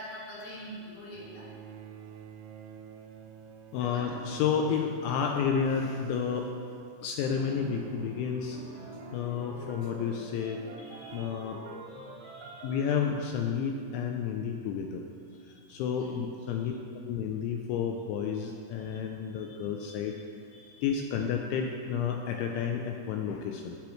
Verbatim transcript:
Uh, so in our area, the ceremony be- begins uh, from what you say. Uh, we have Sangeet and Mehndi together. So Sangeet and Mehndi for boys and the girls side, it is conducted uh, at a time at one location.